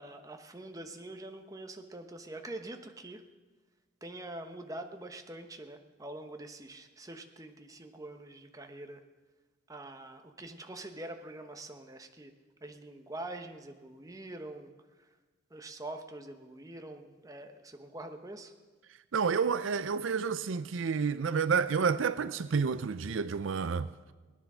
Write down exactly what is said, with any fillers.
a, a fundo, assim, eu já não conheço tanto assim. Acredito que tenha mudado bastante, né, ao longo desses seus trinta e cinco anos de carreira, a, o que a gente considera programação, né? Acho que as linguagens evoluíram, os softwares evoluíram. É, você concorda com isso? Não, eu, eu vejo assim que, na verdade, eu até participei outro dia de uma